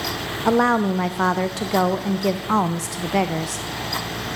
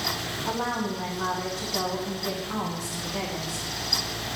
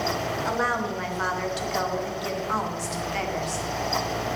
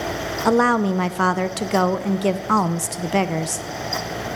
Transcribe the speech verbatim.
Allow me, my father, to go and give alms to the beggars.